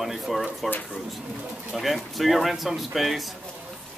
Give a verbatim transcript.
money for for a cruise. Okay, so you rent some space.